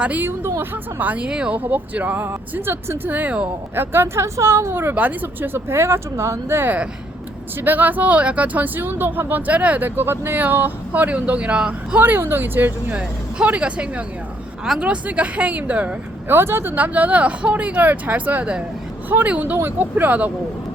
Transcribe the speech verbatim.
다리 운동을 항상 많이 해요. 허벅지랑 진짜 튼튼해요. 약간 탄수화물을 많이 섭취해서 배가 좀 나는데 집에 가서 약간 전신 운동 한번 째려야 될 것 같네요. 허리 운동이랑 허리 운동이 제일 중요해. 허리가 생명이야. 안 그렇습니까 행님들? 여자든 남자든 허리를 잘 써야 돼. 허리 운동이 꼭 필요하다고.